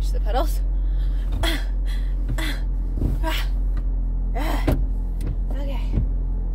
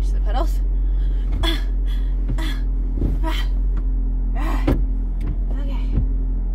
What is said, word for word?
Push the pedals. Okay.